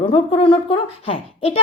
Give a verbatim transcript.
note করো note করো হ্যাঁ এটা